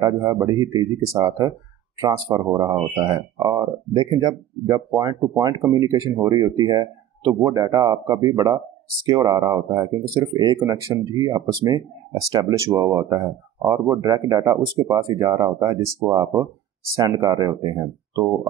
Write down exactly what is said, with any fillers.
जो है बड़ी ही तेज़ी के साथ ट्रांसफ़र हो रहा होता है। और देखें जब जब पॉइंट टू पॉइंट कम्युनिकेशन हो रही होती है तो वो डाटा आपका भी बड़ा सिक्योर आ रहा होता है, क्योंकि सिर्फ एक कनेक्शन ही आपस में एस्टेब्लिश हुआ हुआ होता है और वो डायरेक्ट डाटा उसके पास ही जा रहा होता है जिसको आप सेंड कर रहे होते हैं। तो